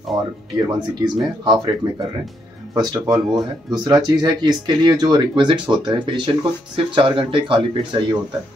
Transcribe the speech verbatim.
और tier one cities में half rate में कर रहे हैं। फर्स्ट ऑफ ऑल वो है। दूसरा चीज़ है कि इसके लिए जो रिक्विजिट्स होते हैं, पेशेंट को सिर्फ चार घंटे खाली पेट चाहिए होता है।